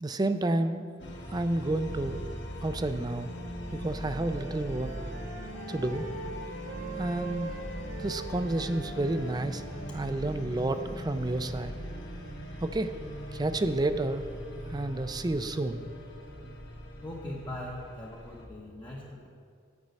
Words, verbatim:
The same time, I'm going to outside now because I have a little work to do. And this conversation is very nice. I learned a lot from your side. Okay, catch you later and uh, see you soon. Okay, bye. Have a good day. Nice to